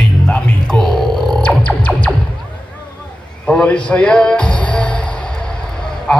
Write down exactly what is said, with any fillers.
Dinamiko. Kalau dari saya